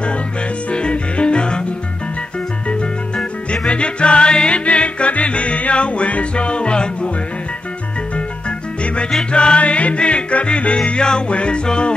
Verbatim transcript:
umesikika. Nimejitahidi kadiri ya uwezo wangu, nimejitahidi kadiri ya uwezo